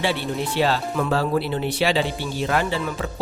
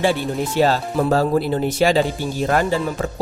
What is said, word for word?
di Indonesia, membangun Indonesia dari pinggiran dan memperkuat